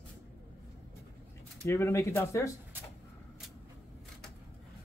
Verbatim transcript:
You able to make it downstairs?